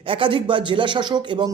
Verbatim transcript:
একাধিকবার জেলাশাসক এবং